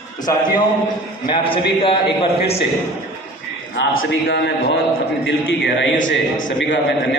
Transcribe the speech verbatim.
तो साथियों, मैं आप सभी का एक बार फिर से आप सभी का मैं बहुत अपनी दिल की गहराइयों से सभी का मैं धन्यवाद